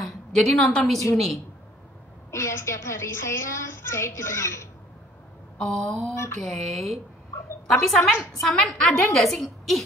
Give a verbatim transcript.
Jadi nonton Miss Juni? Iya, setiap hari saya jahit di tengah. Oh, oke. Okay. Tapi samen samen ada nggak sih? Ih,